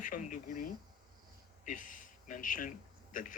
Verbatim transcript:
from the Guru is mentioned that